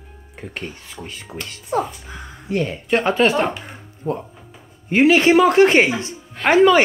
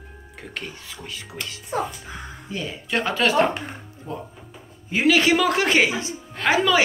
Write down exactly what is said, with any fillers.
Cookie, squish, squish. Stop. Yeah, just, just stop. What? You nicking my cookies? And my